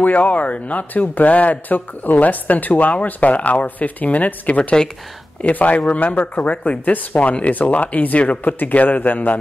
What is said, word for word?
We are not too bad. Took less than two hours, about an hour fifteen minutes, give or take. If I remember correctly, this one is a lot easier to put together than the